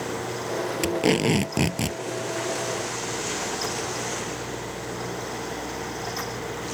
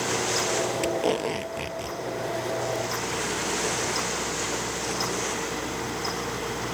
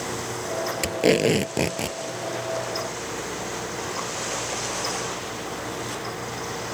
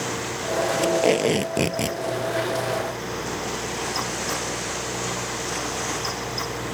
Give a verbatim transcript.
(no speech)